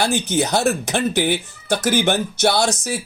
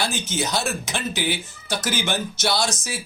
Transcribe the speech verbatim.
यानी कि हर घंटे तकरीबन चार से